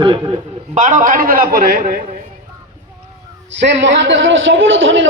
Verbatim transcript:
ବାଡ଼ କାଢିଦେଲା ପରେ ସେ ମହାଦେଶର ସବୁଠୁ ଧନୀ